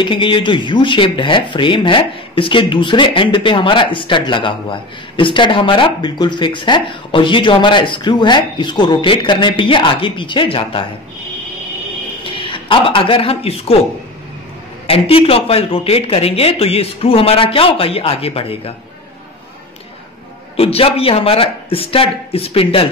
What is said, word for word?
देखेंगे ये जो यू शेप्ड है फ्रेम है, इसके दूसरे एंड पे हमारा स्टड लगा हुआ है। स्टड हमारा बिल्कुल फिक्स है और ये जो हमारा स्क्रू है इसको रोटेट करने पे ये आगे पीछे जाता है। अब अगर हम इसको एंटी क्लॉकवाइज रोटेट करेंगे तो ये स्क्रू हमारा क्या होगा, ये आगे बढ़ेगा। तो जब ये हमारा स्टड स्पिंडल